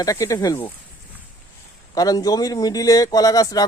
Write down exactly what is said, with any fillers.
এটা কেটে ফেলবো, কারণ জমির মিডিলে কলা গাছ রাখ